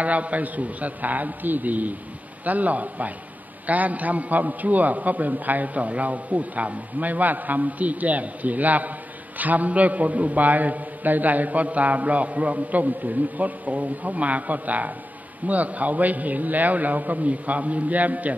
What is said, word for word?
เราไปสู่สถานที่ดีตลอดไปการทำความชั่วก็เป็นภัยต่อเราผู้ทำไม่ว่าทำที่แจ้งที่ลับทำด้วยกลอุบายใดๆก็ตามหลอกลวงต้มตุ๋นคดโกงเข้ามาก็ตามเมื่อเขาไว้เห็นแล้วเราก็มีความยิ้มแย้มแจ่ม